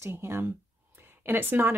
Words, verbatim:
to him. And it's not